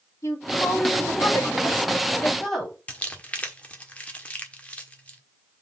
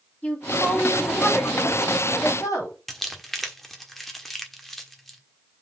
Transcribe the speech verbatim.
You call it politeness with a bow.